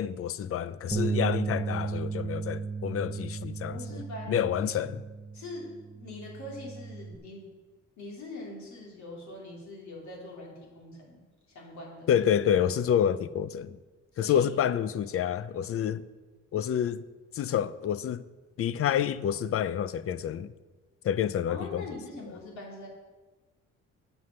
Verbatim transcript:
博士班，可是压力太大，所以我就没有再我没有继续这样子，博士没有完成。对对对，我是做软体工程，可是我是半路出家，我是我是自从我是离开博士班以后才变成才变成软体工程师的。